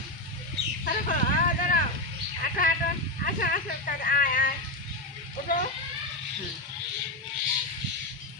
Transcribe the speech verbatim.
দাঁড়াও, আটো আটো, আসো আসো, আয় আয়, ওঠো।